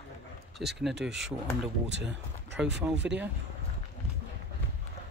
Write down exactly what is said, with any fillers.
Just going to do a short underwater profile video.